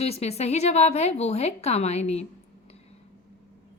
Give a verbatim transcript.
तो इसमें सही जवाब है वो है कामायनी।